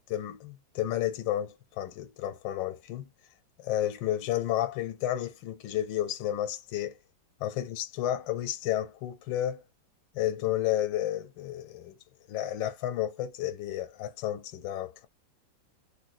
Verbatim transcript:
des, des maladies dans, enfin, de, de l'enfant dans le film. Euh, je me viens de me rappeler le dernier film que j'ai vu au cinéma, c'était en fait l'histoire, ah oui, c'était un couple euh, dont la, la, la, la femme en fait elle est atteinte d'un